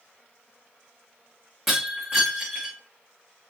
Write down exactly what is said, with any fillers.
(no speech)